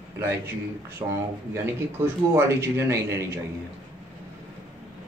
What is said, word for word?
इलायची, सौंफ, यानी कि खुशबू वाली चीज़ें नहीं लेनी चाहिए।